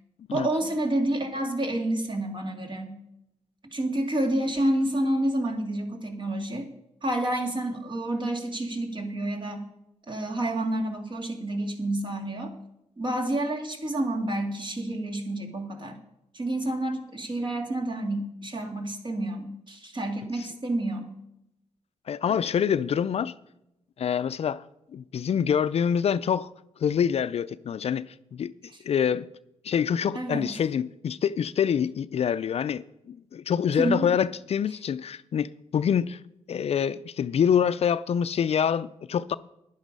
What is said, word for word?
Bu on Evet. sene dediği en az bir elli sene bana göre. Çünkü köyde yaşayan insana ne zaman gidecek o teknoloji? Hala insan orada işte çiftçilik yapıyor ya da e, hayvanlarına bakıyor, o şekilde geçimini sağlıyor. Bazı yerler hiçbir zaman belki şehirleşmeyecek o kadar. Çünkü insanlar şehir hayatına da hani şey yapmak istemiyor, terk etmek istemiyor. E, Ama şöyle de bir durum var. Ee, mesela bizim gördüğümüzden çok hızlı ilerliyor teknoloji. Hani e, şey çok çok hani Evet, şey diyeyim üste üstel il- ilerliyor. Hani çok hı üzerine hı. koyarak gittiğimiz için hani bugün e, işte bir uğraşla yaptığımız şey yarın çok da